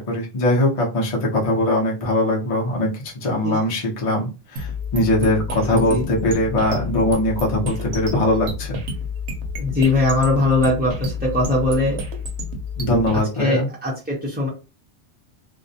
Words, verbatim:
করি। যাই হোক আপনার সাথে কথা বলে অনেক ভালো লাগলো। অনেক কিছু জি, জানলাম, শিখলাম। নিজেদের কথা জি, বলতে পেরে বা ভ্রমণ নিয়ে কথা বলতে পেরে ভালো লাগছে। জি ভাই আমারও ভালো লাগলো আপনার সাথে কথা বলে। ধন্যবাদ আজকে ভাইয়া। আজকে একটু সময়